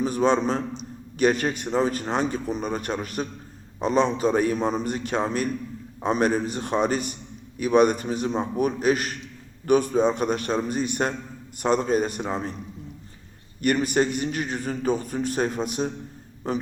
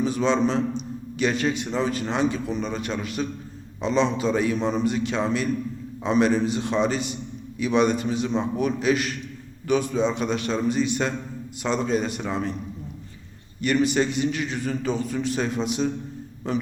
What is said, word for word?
var mı? Gerçek sınav için hangi konulara çalıştık? Allah-u Teala imanımızı kamil, amelimizi halis, ibadetimizi makbul, eş, dost ve arkadaşlarımızı ise sadık eylesin. Amin. yirmi sekizinci cüzün dokuzuncu sayfası